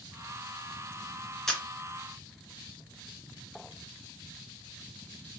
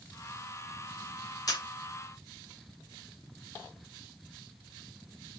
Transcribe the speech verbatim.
(no speech)